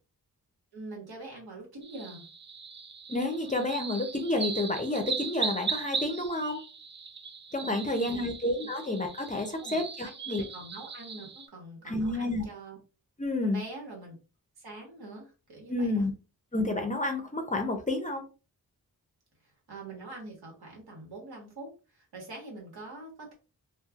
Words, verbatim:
Ừm, mình cho bé ăn vào lúc chín giờ. Nếu như cho bé ăn vào lúc chín giờ thì từ bảy giờ tới chín giờ là bạn có hai tiếng, đúng hông? Trong khoảng thời gian hai Ừm, tiếng đó thì bạn có thể sắp đúng xếp rồi, cho tại tại việc còn nấu ăn nữa, còn À, còn nấu ăn cho cho ừm. bé rồi mình sáng nữa, kiểu như vậy đó. Ừm, thường thì bạn nấu ăn mất khoảng một tiếng hông? Ờ, mình nấu ăn thì cỡ khoảng tầm bốn lăm phút, rồi sáng thì mình có có